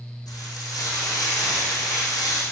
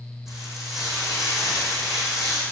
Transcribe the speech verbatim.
(no speech)